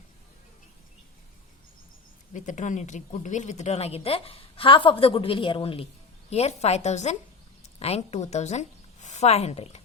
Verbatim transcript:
withdrawn entry, goodwill withdrawn agide, half of the goodwill here only. Here five thousand and two thousand five hundred.